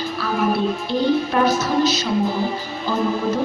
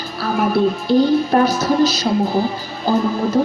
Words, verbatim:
আমাদের এই প্রার্থনা সমূহ অনুমোদন